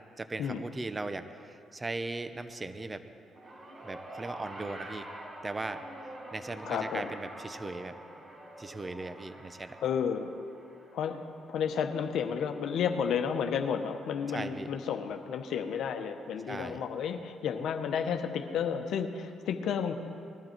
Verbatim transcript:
จะเป็นคำพูดอืม ที่เราอยากใช้น้ำเสียงที่แบบ แบบเขาเรียกว่าอ่อนโยนอะพี่ แต่ว่าในแชตมันครก็ัจบะกลายเป็นแบผม บเฉย ๆ แบบเฉย ๆ เลยอะพี่ในแชตอะ เออ เพราะ เพราะในแชตน้ำเสียงมันก็ มันเรียบหมดเลยเนาะ เหมือนกันหมดเนาะ มัน ใชมั่น พี่ มันส่งแบบน้ำเสียงไม่ได้เลย เหมือนใชที่น้องบ่ อก เฮ้ย อย่างมากมันได้แค่สติกเกอร์ ซึ่งสติกเกอร์มัน